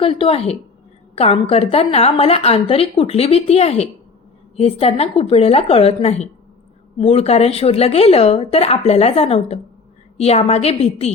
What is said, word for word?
कल्तू आहे. काम करताना मला आंतरिक कुठली भीती आहे हेच त्यांना खूप वेळेला कळत नाही. मूळ कारण शोधलं गेलं तर आपल्याला जाणवतं यामागे भीती